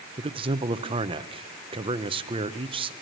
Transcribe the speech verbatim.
Look at the symbol of Karnak, covering a square each